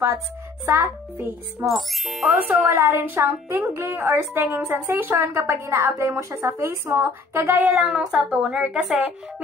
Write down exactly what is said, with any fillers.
spots sa face mo. Also, wala rin siyang tingling or stinging sensation kapag ina-apply mo siya sa face mo, kagaya lang nung sa toner kasi